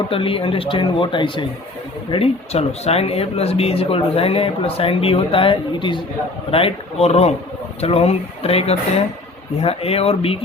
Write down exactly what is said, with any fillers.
totally understand what I say. Ready? चलो, sin a plus b is equal to sin a plus sin b होता है. It is right or wrong? चलो हम try करते हैं. यहाँ a और b